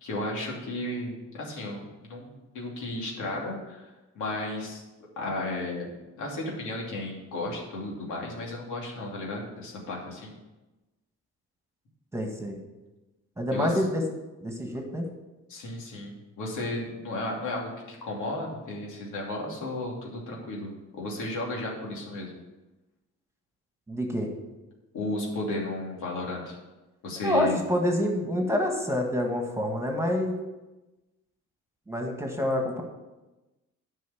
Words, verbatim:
que eu acho que, assim, eu não digo que estraga, mas ah, é, aceito a opinião de quem gosta e tudo mais, mas eu não gosto não, tá ligado? Dessa parte assim. Sei, sei. Ainda E mais de- você, desse, desse jeito, né? sim, sim. Você não é, não é algo que te incomoda ter esses negócios ou tudo tranquilo? Ou você joga já por isso mesmo? De quê? Os poder no Valorant. Eu acho os Você, poderes in- interessantes de alguma forma, né? Mas, mas em questão